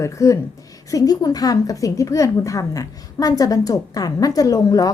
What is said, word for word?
เกิดขึ้นสิ่งที่คุณทำกับสิ่งที่เพื่อนคุณทำน่ะมันจะบรรจบกันมันจะลงล็อก